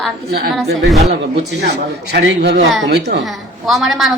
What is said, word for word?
আর কিছু ভালো বুঝছিস না শারীরিকভাবে অক্ষম তো ও আমারে